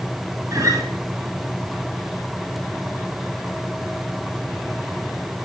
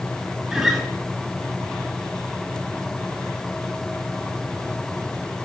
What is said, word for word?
(no speech)